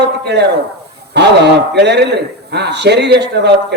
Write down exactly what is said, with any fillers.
ಕೇಳ್ಯಾರ. ಹೌದಾ ಕೇಳ್ಯಾರಿಲ್ರಿ? ಶರೀರ ಎಷ್ಟದ